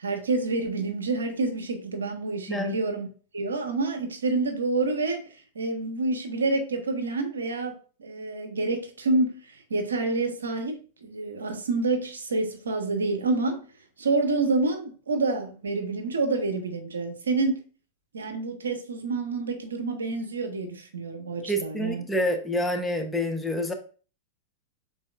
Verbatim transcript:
herkes veri bilimci, herkes bir şekilde ben bu işi Evet. biliyorum diyor ama içlerinde doğru ve e, bu işi bilerek yapabilen veya e, gerek tüm yeterliğe sahip e, aslında kişi sayısı fazla değil ama sorduğun zaman o da veri bilimci, o da veri bilimci. Senin yani bu test uzmanlığındaki duruma benziyor diye düşünüyorum o açıdan. Yani. Kesinlikle yani benziyor. Özellikle